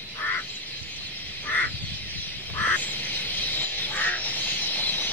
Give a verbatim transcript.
(no speech)